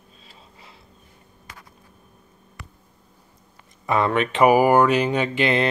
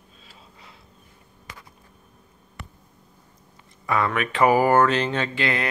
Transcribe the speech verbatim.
I'm recording again.